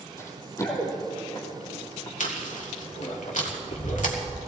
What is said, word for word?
(no speech)